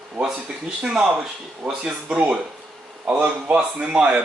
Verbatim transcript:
У вас є технічні навички, у вас є зброя, але у вас немає